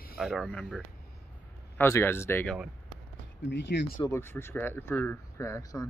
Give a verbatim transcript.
I don't remember. How's your guys' day going? The Meekin still looks for scratch for cracks on